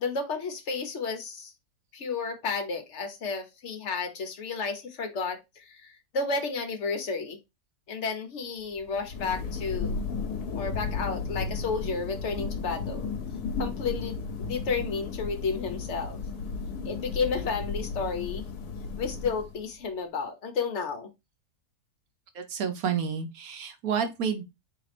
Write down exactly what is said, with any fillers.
The look on his face was pure panic, as if he had just realized he forgot the wedding anniversary. And then he rushed back to, or back out like a soldier returning to battle, completely determined to redeem himself. It became a family story we still tease him about until now. That's so funny. What made